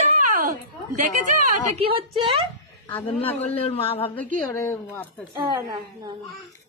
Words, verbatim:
দেখেছো এটা কি হচ্ছে? আদর না করলে ওর মা ভাববে কি ওরে মারতেছে। না না না